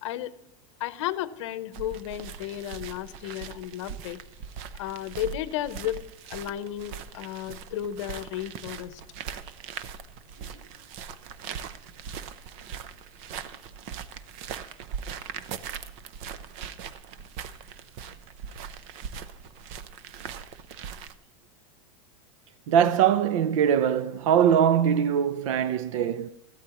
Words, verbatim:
I I have a friend who went there uh, last year and loved it. Uh, they did a zip lining uh, through the rainforest. That sounds incredible. How long did your friend stay?